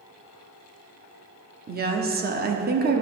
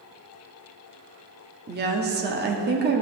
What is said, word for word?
Yes, I think I